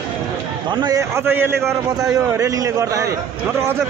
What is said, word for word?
धन्न अझ यसले गरेर बचायो रेलिङले गर्दाखेरि नत्र अझ